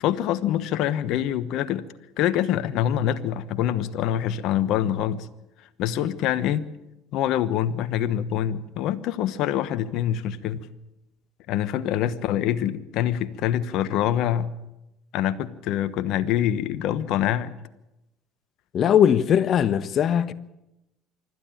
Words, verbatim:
فقلت خلاص الماتش رايح جاي وكده كده كده كده احنا إحنا كنا هنطلع، احنا كنا مستوانا وحش عن البايرن خالص. بس قلت يعني ايه، هو جاب جون واحنا جبنا جون وقت تخلص فرق واحد اتنين مش مشكلة. انا فجأة لسه لقيت التاني في التالت في الرابع. انا كنت كنت هيجيلي جلطة أنا قاعد. لا والفرقه نفسها